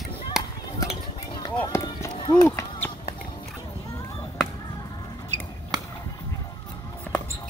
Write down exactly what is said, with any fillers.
Woo.